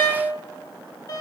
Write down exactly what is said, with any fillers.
(no speech)